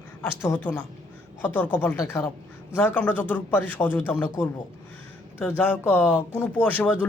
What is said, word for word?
আসতে হতো না, হয়তো ওর কপালটাই খারাপ। যাই হোক, আমরা যতটুকু পারি সহযোগিতা আমরা করব। তো যাই হোক, কোনো পরিষেবা